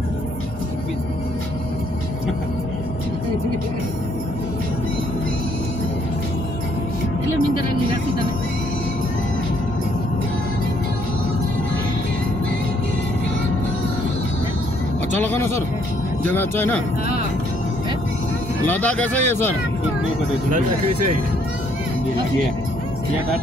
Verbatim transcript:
Ele minta lagi kasih tanah. अच्छा लगा ना सर, जगह अच्छा है ना? हाँ। लद्दाख कैसा है सर? लद्दाख कैसे है? ये ये